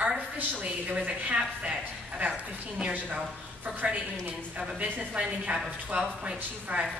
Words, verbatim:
Artificially, there was a cap set about fifteen years ago for credit unions of a business lending cap of twelve point two five